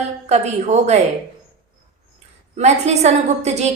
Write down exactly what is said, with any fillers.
कवि हो गए। मैथिली सन गुप्त जी